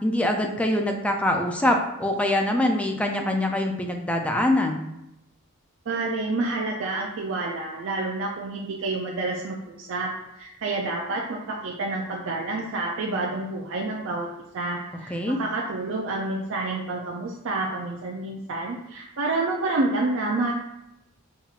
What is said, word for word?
hindi agad kayo nagkakausap o kaya naman may kanya-kanya kayong pinagdadaanan? Bale, mahalaga ang tiwala, lalo na kung hindi kayo madalas mag-usap. Kaya dapat magpakita ng paggalang sa pribadong buhay ng bawat isa. Okay? Makakatulong ang mensaheng pangkamusta paminsan-minsan para maparamdam na